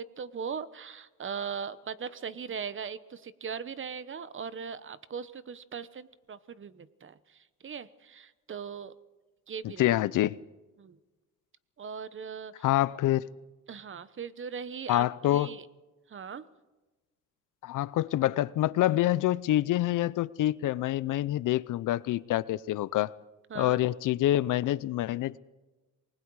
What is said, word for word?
तो वो आ, मतलब सही रहेगा, एक तो सिक्योर भी रहेगा और आपको उस पर कुछ परसेंट प्रॉफिट भी मिलता है। ठीक है, तो ये भी जी हाँ रहेगा। जी। हम्म, और हाँ फिर। हाँ, फिर जो रही हाँ तो। आपकी। हाँ। हाँ कुछ बता, मतलब यह जो चीजें हैं यह तो ठीक है, मैं मैं इन्हें देख लूंगा कि क्या कैसे होगा। और हाँ। यह चीजें मैनेज मैनेज